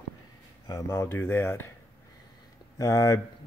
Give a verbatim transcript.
um, I'll do that. Uh,